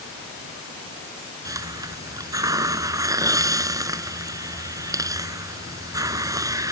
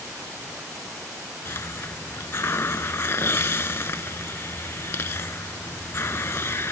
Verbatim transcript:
(no speech)